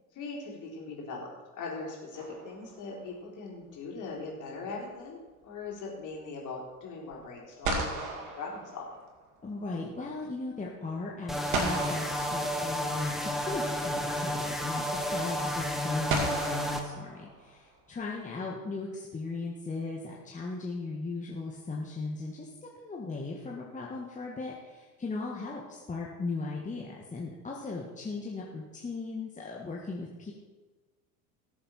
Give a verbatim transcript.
creativity can be developed, are there specific things that people can do to get better at it then? Or is it mainly about doing more brainstorming and problem solving? Right. Well, you know, there are activities that can improve creativity, like besides just thinking or brainstorming. Trying out new experiences, uh, challenging your usual assumptions, and just stepping away from a problem for a bit can all help spark new ideas. And also changing up routines, uh, working with people